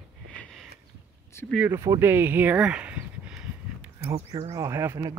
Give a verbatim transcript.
It's a beautiful day here. I hope you're all having a good